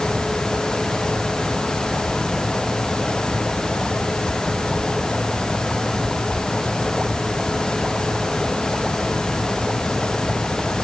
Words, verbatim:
(no speech)